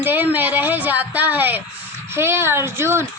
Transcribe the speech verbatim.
देह में रह जाता है। हे अर्जुन,